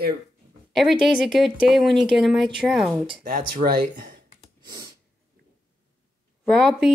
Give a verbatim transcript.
Every, Every day's a good day when you get a Mike Trout. That's right. Robbie